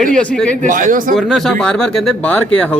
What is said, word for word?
ਜਿਹੜੀ ਅਸੀਂ ਕਹਿੰਦੇ ਗੁਰਨਾ ਸਾਹਿਬ ਬਾਰ-ਬਾਰ ਕਹਿੰਦੇ ਬਾਹਰ ਕਿਹਾ